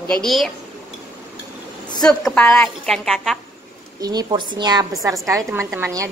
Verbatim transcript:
Jadi sup kepala ikan kakap ini porsinya besar sekali teman-teman ya.